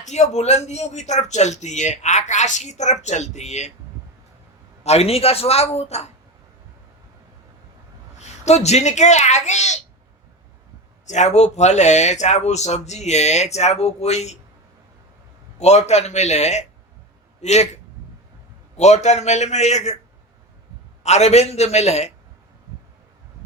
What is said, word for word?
ये बुलंदियों की तरफ चलती है, आकाश की तरफ चलती है, अग्नि का स्वभाव होता है। तो जिनके आगे, चाहे वो फल है, चाहे वो सब्जी है, चाहे वो कोई कॉटन मिल है, एक कॉटन मिल में एक अरविंद मिल है,